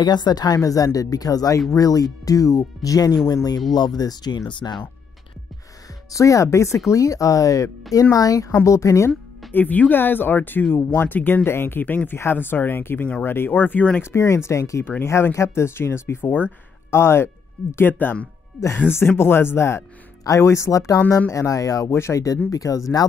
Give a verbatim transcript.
I guess that time has ended because I really do genuinely love this genus now. So yeah, basically, uh, in my humble opinion, if you guys are to want to get into ant keeping, if you haven't started ant keeping already, or if you're an experienced ant keeper and you haven't kept this genus before, uh, get them. Simple as that. I always slept on them, and I uh, wish I didn't, because now